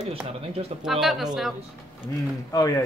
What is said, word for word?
Regular snap, I think just the blow out. I've got the snap. Mm. Oh yeah.